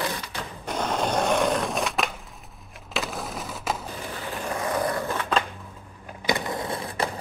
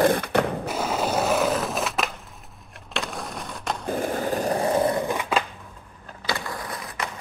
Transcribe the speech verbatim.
(no speech)